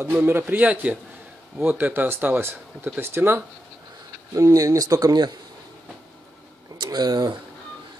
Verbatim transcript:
Одно мероприятие, вот это осталась, вот эта стена, не, не столько мне э,